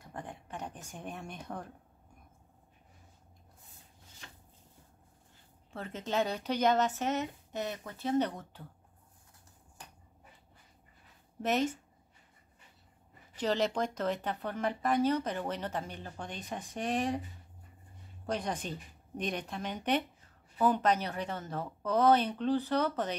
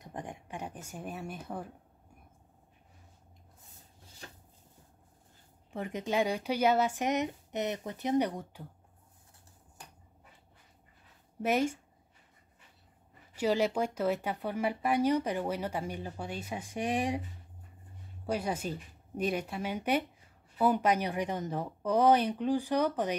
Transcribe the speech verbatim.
para, para que se vea mejor. Porque claro, esto ya va a ser eh, cuestión de gusto. ¿Veis? Yo le he puesto esta forma al paño, pero bueno, también lo podéis hacer pues así, directamente, o un paño redondo, o incluso podéis